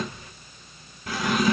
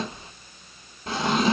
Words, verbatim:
(no speech)